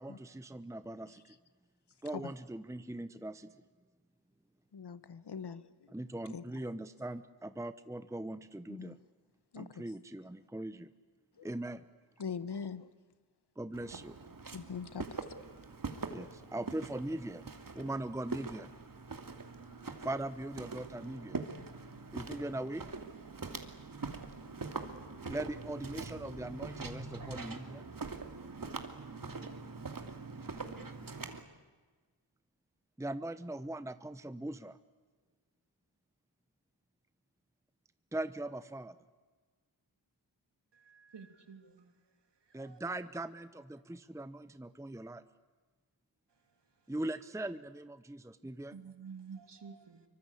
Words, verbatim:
I want to see something about that city. God okay. wants you to bring healing to that city. Okay, amen. I need to okay. really understand about what God wants you to do there. And okay. pray with you and encourage you. Amen. Amen. God bless you. Mm-hmm. God bless you. Yes. I'll pray for Nivea, woman of God, Nivea. Father, build your daughter, Nivea. Is Nivea awake? Let the ordination of the anointing rest upon Nivea. The anointing of one that comes from Bozrah. Thank you, Abba Father. Thank you. The dyed garment of the priesthood anointing upon your life. You will excel in the name of Jesus, Nivea.